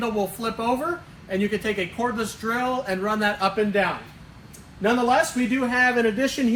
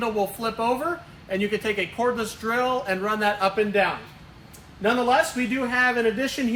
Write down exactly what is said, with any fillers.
will flip over, and you can take a cordless drill and run that up and down. Nonetheless, we do have an addition here.